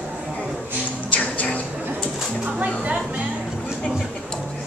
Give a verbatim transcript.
I'm like that, man.